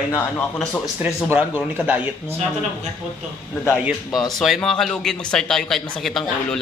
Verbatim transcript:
Na ano ako na so stress sobrang guro ni ka diet no. Sa ato na bukat po to. Na diet ba. So ay mga kalugid mag-start tayo kahit masakit ang ulo.